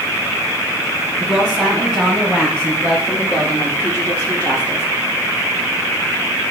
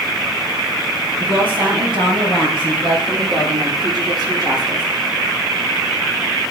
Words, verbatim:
The girls sat and donned their wraps and fled from the building like fugitives from justice.